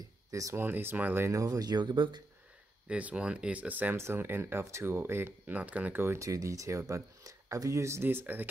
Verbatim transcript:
This one is my Lenovo Yoga Book. This one is a Samsung N F two oh eight. Not gonna go into detail, but I've used this as a